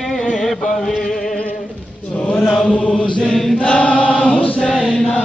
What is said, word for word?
बवे तो रहू जिंदा हुसैन।